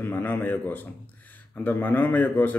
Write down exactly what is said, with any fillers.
మనోమయ కోశం. அந்த మనోమయ కోశ